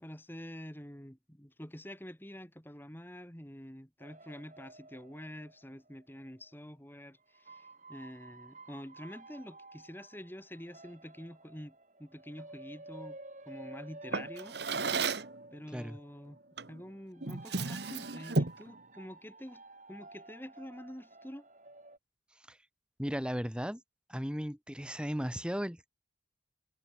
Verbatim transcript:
para hacer eh, lo que sea que me pidan, que programar. Eh, tal vez programé para sitios web, tal vez me pidan un software. Eh, o realmente lo que quisiera hacer yo sería hacer un pequeño, jue- un, un pequeño jueguito como más literario, pero Claro. algo un, un poco más simple. ¿Y tú, como que te, gust- como que te ves programando en el futuro? Mira, la verdad, a mí me interesa demasiado el